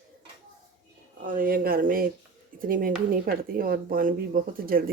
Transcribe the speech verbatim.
और ये घर में इतनी महंगी नहीं पड़ती और बन भी बहुत जल्दी